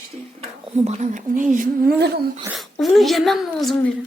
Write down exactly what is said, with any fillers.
Onu bana ver. Onu, onu ver onu. Onu yemem lazım benim.